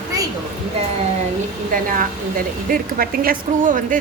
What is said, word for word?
இந்த இந்த இந்த இது இருக்குது பார்த்தீங்களா, ஸ்க்ரூவை வந்து